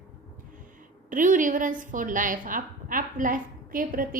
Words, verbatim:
true reverence for life, आप आप life के प्रति